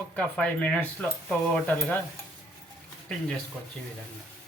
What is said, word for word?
ఒక ఫైవ్ మినిట్స్లో టోటల్గా క్లీన్ చేసుకోవచ్చు ఈ విధంగా.